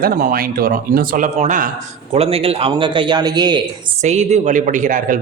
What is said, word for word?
தான் நம்ம வாங்கிட்டு வரோம். இன்னும் சொல்லப்போனால் குழந்தைகள் அவங்க கையாலேயே செய்து வழிபடுகிறார்கள்.